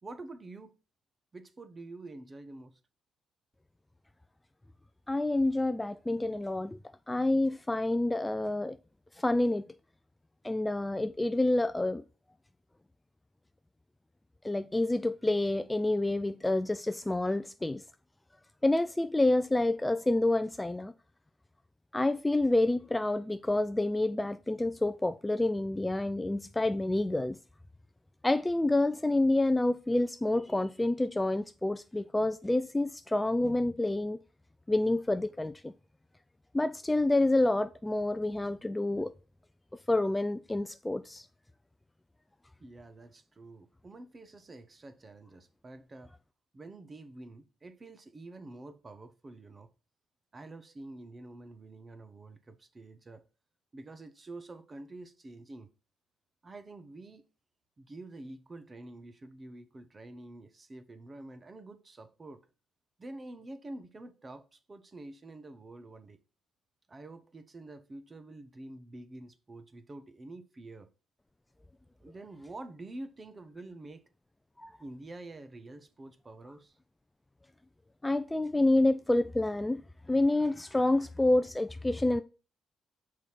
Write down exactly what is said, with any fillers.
What about you? Which sport do you enjoy the most? I enjoy badminton a lot. I find uh, fun in it, and uh, it it will uh, like easy to play anyway with uh, just a small space. When I see players like uh, Sindhu and Saina, I feel very proud because they made badminton so popular in India and inspired many girls. I think girls in India now feels more confident to join sports because they see strong women playing, winning for the country. But still, there is a lot more we have to do for women in sports. Yeah, that's true. Women faces the extra challenges, but uh, when they win, it feels even more powerful, you know. I love seeing Indian women winning on a World Cup stage uh, because it shows our country is changing. I think we give the equal training. We should give equal training, safe environment, and good support. Then India can become a top sports nation in the world one day. I hope kids in the future will dream big in sports without any fear. Then what do you think will make India a real sports powerhouse? I think we need a full plan. We need strong sports education and